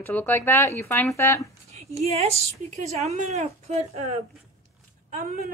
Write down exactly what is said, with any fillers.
to look like that. You fine with that? Yes, because I'm gonna put a, I'm gonna